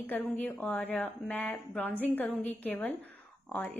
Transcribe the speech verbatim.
करूंगी और मैं ब्रॉन्जिंग करूंगी केवल, और